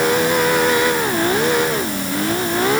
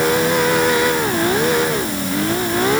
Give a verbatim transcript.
(no speech)